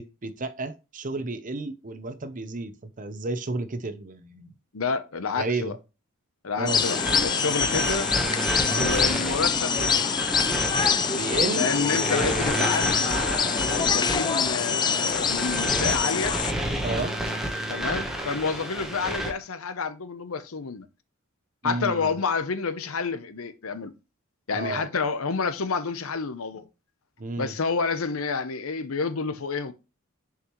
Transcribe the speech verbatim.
بيترقى الشغل بيقل والمرتب بيزيد، فانت ازاي الشغل كتر يعني؟ ده العكس غريبة. بقى العكس اه بقى الشغل كده المرتب بيقل لان انت بقيت بتتعامل مع موظفين بفئه عاليه. اه تمام، فالموظفين اللي بفئه عاليه دي اسهل حاجه عندهم ان هم يخصموا منك، حتى لو هم امم عارفين ان مفيش حل في ايديك تعمله، يعني اه حتى لو هم نفسهم ما عندهمش حل للموضوع، امم بس هو لازم يعني ايه بيرضوا اللي فوقيهم.